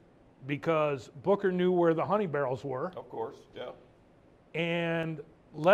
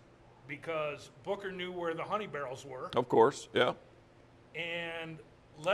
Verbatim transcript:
because Booker knew where the honey barrels were. Of course, yeah. And